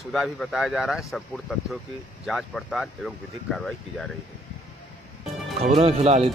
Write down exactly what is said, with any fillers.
सुधा भी बताया जा रहा है। संपूर्ण तथ्यों की जांच पड़ताल एवं विधिक कार्रवाई की जा रही है। खबरों में फिलहाल